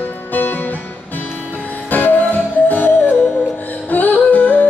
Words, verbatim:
(no speech)